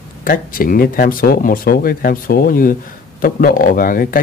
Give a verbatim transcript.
cách chỉnh cái tham số, một số cái tham số như tốc độ và cái cách